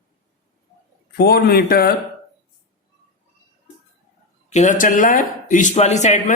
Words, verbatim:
Four metre किधर चल रहा है, ईस्ट वाली साइड में।